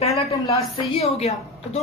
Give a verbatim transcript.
पहला term last से ये हो गया तो